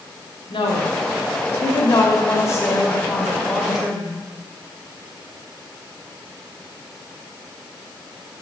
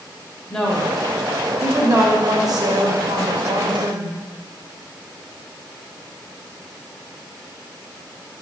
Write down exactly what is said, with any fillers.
No, he would not want to sail upon a long journey.